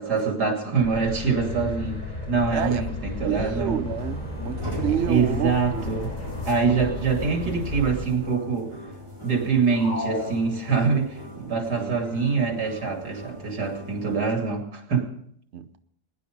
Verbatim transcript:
Essas datas comemorativas sozinho. Não, é mesmo, tem toda razão. Né? Muito frio. Exato. Aí já, já tem aquele clima assim um pouco deprimente, assim, sabe? Passar sozinho é, é chato, é chato, é chato, tem toda razão.